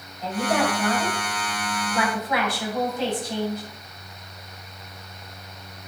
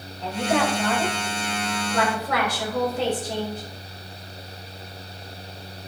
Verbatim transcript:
And who that, Father? Like a flash, her whole face changed.